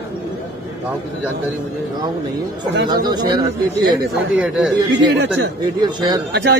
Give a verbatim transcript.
गाँव की तो जानकारी मुझे गाँव नहीं है। शहर एटी एट है, एटी एट शहर। अच्छा